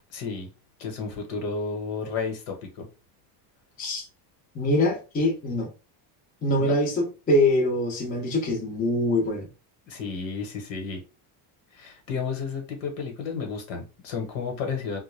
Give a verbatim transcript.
Sí, que es un futuro re distópico. Mira que no. No me la he No, visto, pero sí me han dicho que es muy buena. sí, sí, sí. Digamos, ese tipo de películas me gustan. Son como parecidas